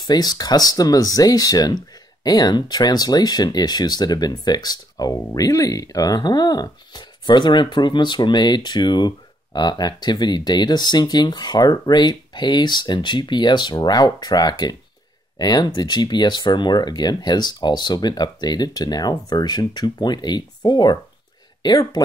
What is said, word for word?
face customization and translation issues that have been fixed. Oh, really? Uh-huh. Further improvements were made to uh, activity data syncing, heart rate, pace, and G P S route tracking. And the G P S firmware, again, has also been updated to now version two point eight four. Airplane